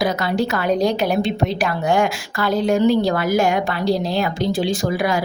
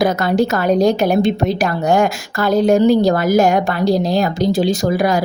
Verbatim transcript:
காண்டி காலையிலேயே கிளம்பி போயிட்டாங்க. காலையிலேருந்து இங்கே வரல பாண்டியனே அப்படின்னு சொல்லி சொல்கிறாரு.